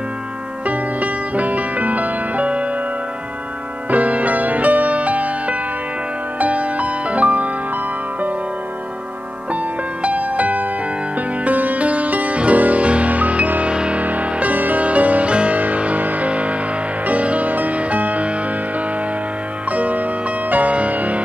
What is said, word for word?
(no speech)